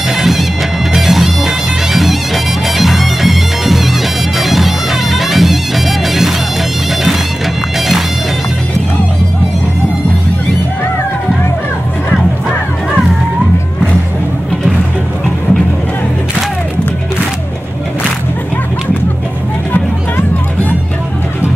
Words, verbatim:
(no speech)